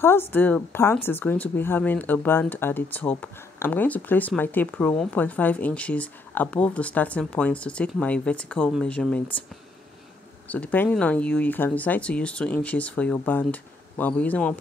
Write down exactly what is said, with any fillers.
As the pants is going to be having a band at the top, I'm going to place my tape roll one point five inches above the starting point to take my vertical measurement. So depending on you, you can decide to use two inches for your band, but I'll be using one